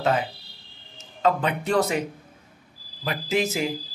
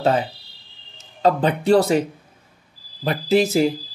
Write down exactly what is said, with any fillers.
होता है। अब भट्टियों से भट्टी से